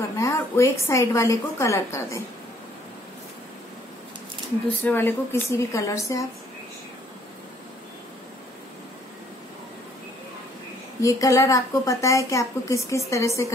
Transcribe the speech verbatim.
करना है और वो एक साइड वाले को कलर कर दें, दूसरे वाले को किसी भी कलर से आप ये कलर आपको पता है कि आपको किस किस तरह से